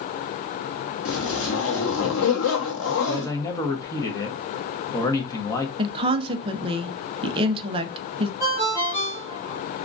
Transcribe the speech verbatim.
As I never repeated it, or anything like it. And consequently, the intellect is...